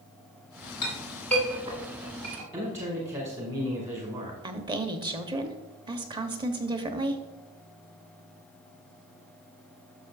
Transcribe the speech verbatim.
I'm determined to catch the meaning of his remark. Haven't they any children? Asked Constance indifferently.